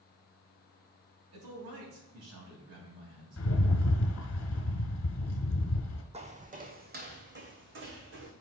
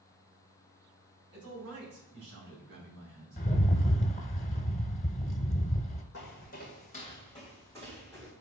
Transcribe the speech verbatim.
It's all right, he shouted, grabbing my hands.